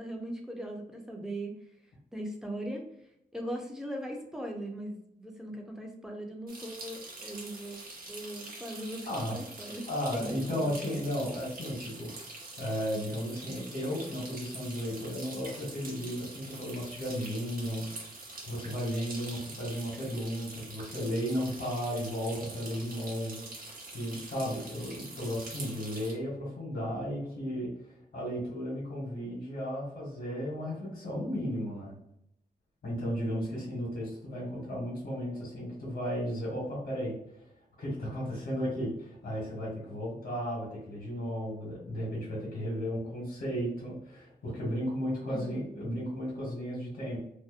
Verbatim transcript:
Tô realmente curiosa para saber da história. Eu gosto de levar spoiler, mas você não quer contar spoiler, eu não vou, eu não vou, vou fazer você ah, contar spoiler. Ah, então assim, não, assim, tipo, é, digamos assim, eu, na posição de leitor, eu não gosto daquele livro assim, que eu vou mastigadinho, você vai lendo, não se faz uma pergunta, você lê e não para, e volta para ler de novo, e sabe, eu, eu gosto de ler e aprofundar e que a leitura me convide a fazer uma reflexão no mínimo, né? Então, digamos que assim, no texto tu vai encontrar muitos momentos assim que tu vai dizer, opa, peraí, o que que tá acontecendo aqui? Aí você vai ter que voltar, vai ter que ler de novo, de repente vai ter que rever um conceito, porque eu brinco muito com as, eu brinco muito com as linhas de tempo.